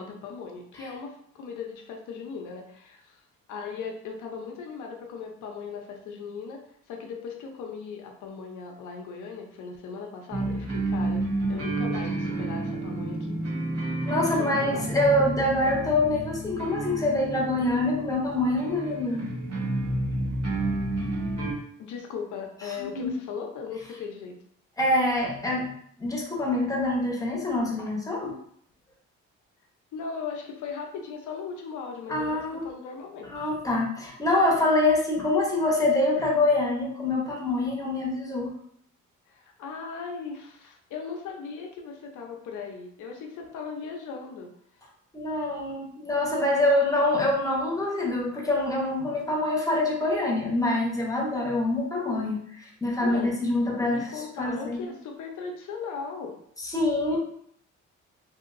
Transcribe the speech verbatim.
do pamonha, que é uma comida de festa junina, né? Aí eu tava muito animada pra comer pamonha na festa junina, só que depois que eu comi a pamonha lá em Goiânia, que foi na semana passada, eu fiquei, cara, eu nunca mais vou superar essa pamonha aqui. Nossa, mas eu agora eu tô meio assim, como assim você veio pra Goiânia e comeu pamonha, menina? Desculpa, é, o que você falou? Eu não escutei direito. É, é, desculpa, amigo, tá dando interferência na nossa ligação? Não, eu acho que foi rapidinho, só no último áudio, mas eu tô Ah, escutando normalmente. ah, tá. Não, eu falei assim, como assim você veio pra Goiânia, comeu pamonha e não me avisou? Ai, eu não sabia que você tava por aí. Eu achei que você tava viajando. Não, nossa, mas eu não, eu não duvido, porque eu, eu não comi pamonha fora de Goiânia, mas eu adoro, eu amo pamonha. Minha família Não, se junta pra me contaram que fazer. é super tradicional. Sim,